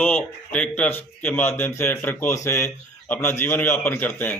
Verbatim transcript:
तो ट्रैक्टर के माध्यम से, ट्रकों से अपना जीवन यापन करते हैं।